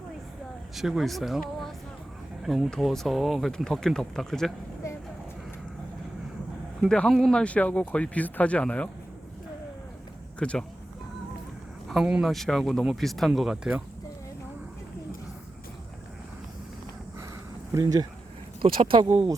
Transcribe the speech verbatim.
쉬고 있어요. 너무 더워서. 너무 더워서 좀 덥긴 덥다, 그제? 네. 근데 한국 날씨하고 거의 비슷하지 않아요? 네. 그죠? 한국 날씨하고 너무 비슷한 것 같아요. 네, 너무 우리 이제 또 차 타고